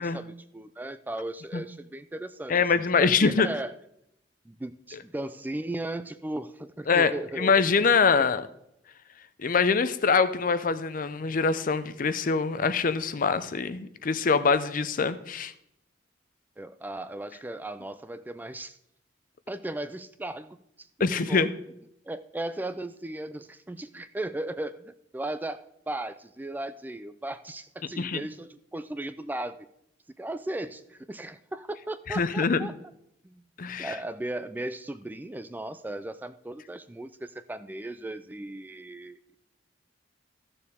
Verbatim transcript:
sabe, tipo, né, e tal. Eu achei, eu achei bem interessante. É, mas assim, imagina... É, dancinha, tipo... É, imagina... Imagina o estrago que não vai fazer numa geração que cresceu achando isso massa e cresceu à base disso, sabe? Eu, a, eu acho que a nossa vai ter mais... Vai ter mais estrago. Tipo, é, essa é a dancinha dos... Mas a parte de ladinho, parte de ladinho. Eles estão, tipo, construindo nave. Cacete. A minha, minhas sobrinhas, nossa, já sabem todas as músicas sertanejas e...